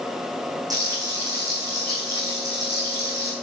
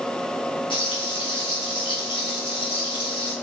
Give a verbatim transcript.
(no speech)